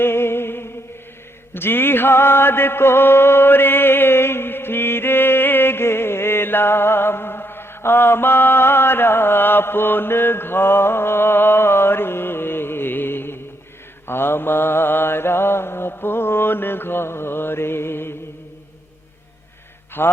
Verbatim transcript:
জিহাদ করে ফিরে গেলাম আমার আপন ঘরে, আমার আপন ঘরে।